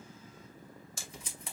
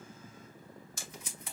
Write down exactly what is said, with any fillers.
(no speech)